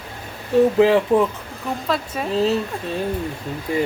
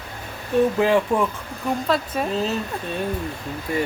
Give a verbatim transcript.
ও ব্যাপক ঘুম পাচ্ছে।